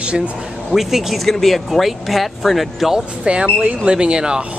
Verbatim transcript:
We think he's going to be a great pet for an adult family living in a